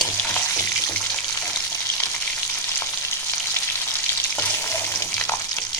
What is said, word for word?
(no speech)